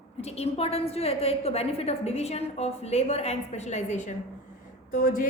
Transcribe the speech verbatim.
પછી ઇમ્પોર્ટન્સ જોઈએ તો એક તો benefit of division of labour and specialisation. તો જે